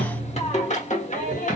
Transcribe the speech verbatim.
(no speech)